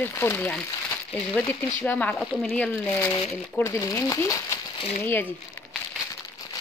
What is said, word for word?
الفل يعني. الجيبات دي بتمشي بقى مع الاطقم اللي هي الكرد الهندي اللي هي دي.